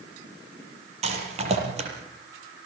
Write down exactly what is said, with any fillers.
(no speech)